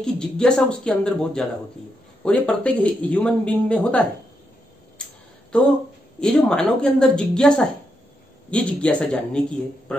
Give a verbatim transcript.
कि जिज्ञासा उसके अंदर बहुत ज्यादा होती है, और ये प्रत्येक ह्यूमन बीइंग में होता है। तो ये जो मानव के अंदर जिज्ञासा है, ये जिज्ञासा जानने की है,